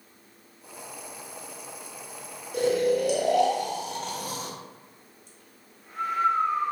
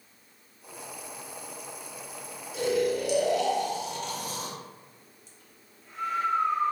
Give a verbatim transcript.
(no speech)